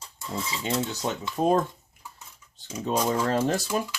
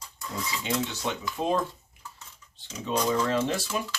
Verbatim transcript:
Once again, just like before, just going to go all the way around this one.